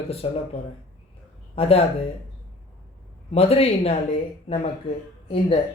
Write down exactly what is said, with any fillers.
சொல்ல போகிறேன். அதாவது மதுரையினாலே நமக்கு இந்த